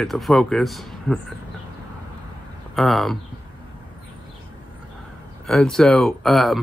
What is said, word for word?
to focus. um, and so, um,